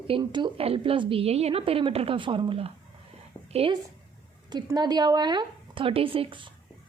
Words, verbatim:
into L plus B, यही है ना पेरीमीटर का फॉर्मूला, इज़ कितना दिया हुआ है थर्टी सिक्स,